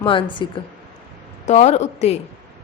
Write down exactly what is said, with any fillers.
ਮਾਨਸਿਕ ਤੌਰ ਉੱਤੇ